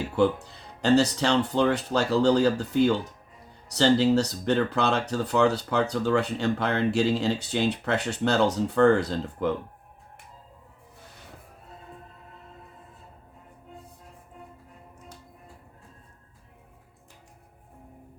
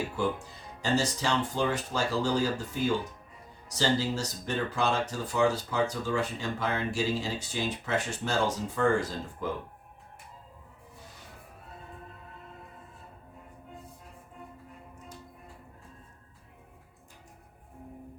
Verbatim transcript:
Quote, and this town flourished like a lily of the field, sending this bitter product to the farthest parts of the Russian Empire and getting in exchange precious metals and furs, end of quote.